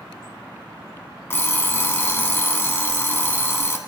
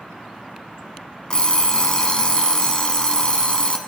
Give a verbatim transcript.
(no speech)